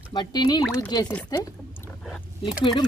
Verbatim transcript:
మట్టిని loose చేసిస్తే liquid